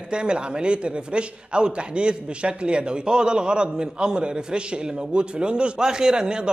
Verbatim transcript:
تعمل عمليه الريفريش او التحديث بشكل يدوي. هو ده الغرض من امر ريفريش اللي موجود في الويندوز. واخيرا نقدر